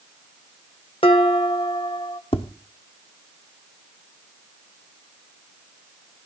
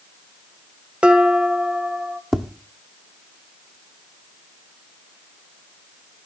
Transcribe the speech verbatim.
(no speech)